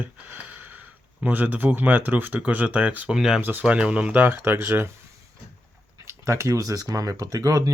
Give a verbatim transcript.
może dwóch metrów, tylko że tak jak wspomniałem, zasłaniał nam dach, także taki uzysk mamy po tygodniu.